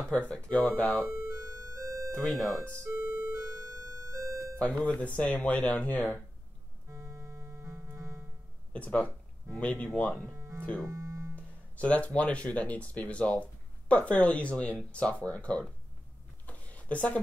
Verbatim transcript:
perfect. Go about three notes. If I move it the same way down here, it's about maybe one, two. So that's one issue that needs to be resolved, but fairly easily in software and code. The second